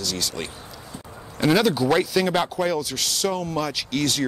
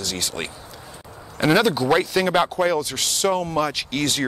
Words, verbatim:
as easily. And another great thing about quail is they're so much easier